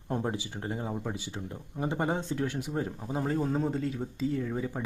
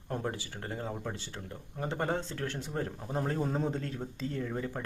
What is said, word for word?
അവൻ പഠിച്ചിട്ടുണ്ടോ അല്ലെങ്കിൽ അവൾ പഠിച്ചിട്ടുണ്ടോ, അങ്ങനത്തെ പല സിറ്റുവേഷൻസ് വരും. അപ്പോൾ നമ്മൾ ഈ ഒന്ന് മുതൽ ഇരുപത്തി ഏഴ് വരെ പഠി